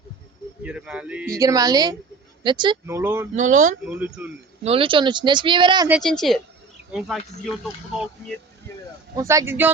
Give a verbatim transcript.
yigirmali. yigirmali. Nechi? nol o'n. nol o'n. nol uch o'n. nol uch o'n uch. Nechga berasiz? Nechinchi yil? o'n sakkizga o'n to'qqiz olti yetti ga beramiz. o'n sakkizga